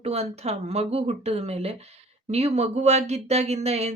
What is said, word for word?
ಹುಟ್ಟುವಂಥ ಮಗು ಹುಟ್ಟಿದ ಮೇಲೆ ನೀವು ಮಗುವಾಗಿದ್ದಾಗಿಂದ